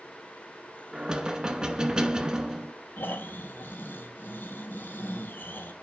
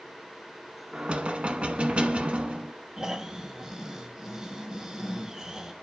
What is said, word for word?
(no speech)